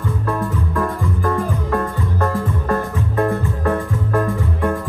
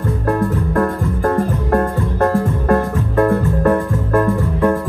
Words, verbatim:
(no speech)